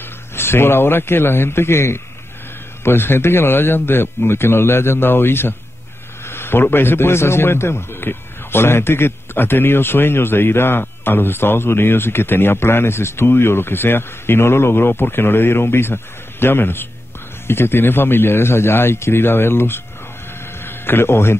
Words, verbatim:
Sí. Por ahora que la gente que, pues gente que no le hayan, de, que no le hayan dado visa. Por, ese puede ser un buen tema. Que, o sí. La gente que ha tenido sueños de ir a, a los Estados Unidos y que tenía planes, estudio, lo que sea, y no lo logró porque no le dieron visa. Llámenos. Y que tiene familiares allá y quiere ir a verlos. Que le, o gente